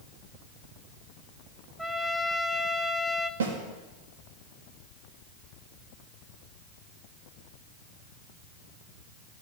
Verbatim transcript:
(no speech)